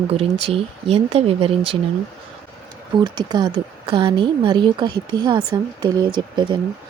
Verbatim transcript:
గురించి ఎంత వివరించినను పూర్తి కాదు. కానీ మరి ఒక ఇతిహాసం తెలియజెప్పెదను.